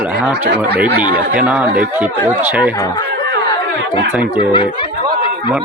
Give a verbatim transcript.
là ha chỗ để đi là thế nó để kịp yếu chơi hả cũng sang chơi mất